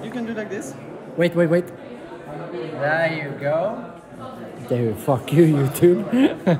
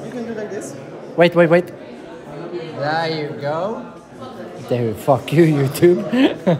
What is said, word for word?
You can do like this. Wait, wait, wait. There you go. There, fuck you, YouTube.